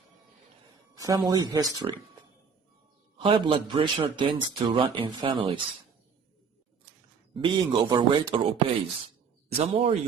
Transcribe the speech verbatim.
Family history. High blood pressure tends to run in families. Being overweight or obese. The more you